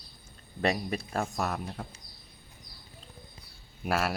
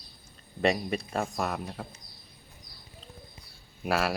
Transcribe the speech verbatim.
แบงค์เบต้าฟาร์มนะครับนาน